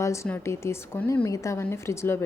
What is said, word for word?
కావాల్సినవి తీసుకొని మిగతావన్నీ ఫ్రిడ్జ్లో